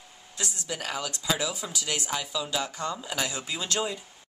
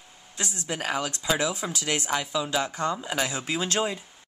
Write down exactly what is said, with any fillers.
This has been Alex Pardo from todays iPhone dot com, and I hope you enjoyed.